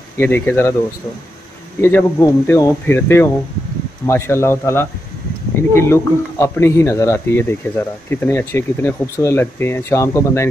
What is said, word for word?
ये देखिए ज़रा दोस्तों, ये जब घूमते हों फिरते हों माशाल्लाह ताला इनकी लुक अपनी ही नज़र आती है। देखिए ज़रा कितने अच्छे कितने खूबसूरत लगते हैं। शाम को बंदा